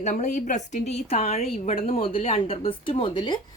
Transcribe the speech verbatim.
നമ്മൾ ഈ ബ്രസ്റ്റിൻ്റെ ഈ താഴെ ഇവിടെ നിന്ന് മുതൽ അണ്ടർ ബ്രസ്റ്റ് മുതൽ